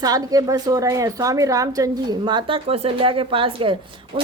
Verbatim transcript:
साल के बस हो रहे हैं। स्वामी रामचंद्र जी माता कौशल्या के पास गए।